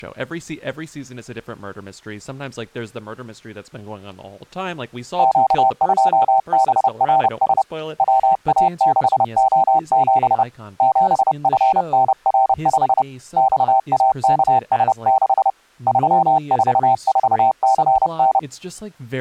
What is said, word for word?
show. Every se every season is a different murder mystery. Sometimes, like, there's the murder mystery that's been going on the whole time. Like, we solved who killed the person, but the person is still around. I don't want to spoil it. But to answer your question, yes, he is a gay icon because in the show, his, like, gay subplot is presented as, like, normally as every straight subplot. It's just, like, very